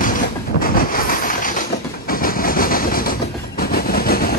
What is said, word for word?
(no speech)